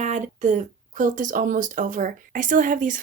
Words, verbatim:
The quilt is almost over. I still have these